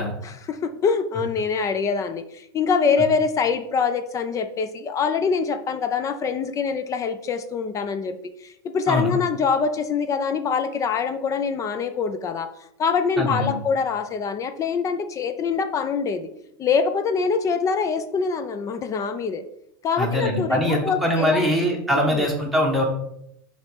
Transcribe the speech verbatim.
అవును. నేనే అడిగేదాన్ని. ఇంకా వేరే వేరే సైడ్ ప్రాజెక్ట్స్ అని జెప్పేసి ఆల్రెడీ నేను చెప్పాను కదా! నా ఫ్రెండ్స్‌కి నేనిట్లా హెల్ప్ చేస్తూ ఉంటానని జెప్పి. ఇప్పుడు సడెన్‌గా అవును. నాకు జాబొచ్చేసింది కదా! అని వాళ్ళకి రాయడం కూడా నేను మానేయకూడదు కదా! కాబట్టి నేను వాళ్ళకి అదేనండి. కూడా రాసేదాన్ని. అట్లా ఏంటంటే చేతి నిండా పనుండేది. లేకపోతే నేనే చేతులారా యేసుకునేదాన్ననమాట నా మీదే. కాబట్టి నాకు అదేలెండి. పని రిమోట్ వర్క్ ఎతుక్కొని మరీ చేయాలని తల హ్మ్. మీదేసుకుంటా ఉండేవారు.